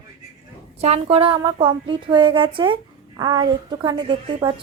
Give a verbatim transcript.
চান করা আমার কমপ্লিট হয়ে গেছে, আর একটুখানি দেখতেই পাচ্ছ